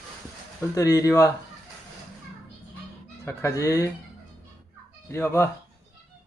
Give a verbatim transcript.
뿔들이 이리 와. 착하지? 이리 와봐.